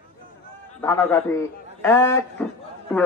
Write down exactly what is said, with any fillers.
ধানকাঠি এক।